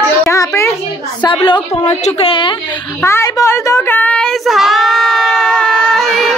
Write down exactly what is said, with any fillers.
यहाँ पे सब लोग पहुँच चुके हैं। हाय बोल दो गाइस, हाय।